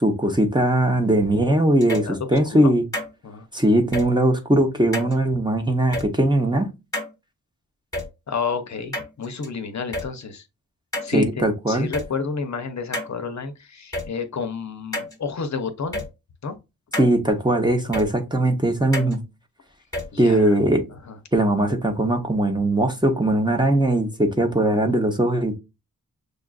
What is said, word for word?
su cosita de miedo y de El lado suspenso oscuro. y Ajá. sí, tiene un lado oscuro que uno no lo imagina de pequeño ni nada. Ah, ok, muy subliminal entonces. Sí, Sí, te- tal sí cual. recuerdo una imagen de esa Coraline eh, con ojos de botón, ¿no? Sí, tal cual, eso, exactamente esa misma. Ya, Que, ajá. que la mamá se transforma como en un monstruo, como en una araña y se queda por detrás de los ojos y